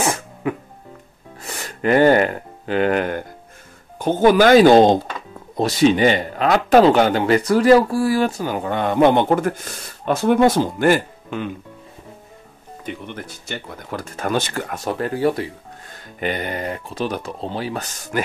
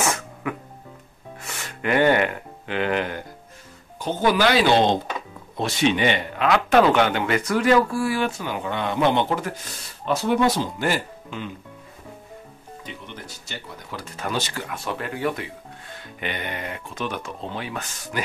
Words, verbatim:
ねえ、えー、ここないの惜しいね。あったのかな。でも別売りで置くやつなのかな。まあまあこれで遊べますもんね。うん。ということでちっちゃい子はね、これで楽しく遊べるよという、えー、ことだと思いますね。